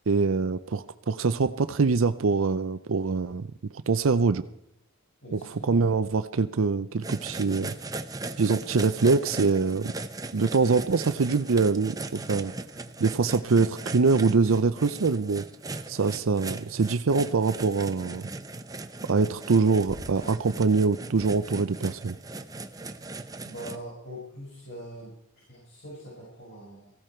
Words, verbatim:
et euh, pour, que- pour que ça soit pas très bizarre pour, euh, pour, euh, pour ton cerveau, du coup. Donc, il faut quand même avoir quelques, quelques petits, euh, disons, petits réflexes et euh, de temps en temps, ça fait du bien. Enfin, des fois, ça peut être qu'une heure ou deux heures d'être seul, mais ça, ça, c'est différent par rapport à, à être toujours euh, accompagné ou toujours entouré de personnes. Bah, en plus, euh, seul, ça t'apprend